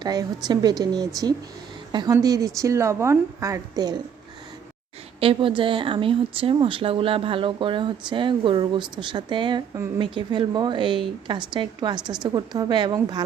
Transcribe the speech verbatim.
তাই হচ্ছে বেটে নিয়েছি। এখন দিয়ে দিচ্ছি লবণ আর তেল। এই পর্যায়ে আমি হচ্ছে মশলাগুলা ভালো করে হচ্ছে গরুর গোশতের সাথে মেখে ফেলবো। এই কাজটা একটু আস্তে আস্তে করতে হবে এবং ভালো